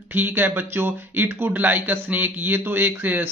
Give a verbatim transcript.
ठीक है बच्चों, it could like a snake, ये तो एक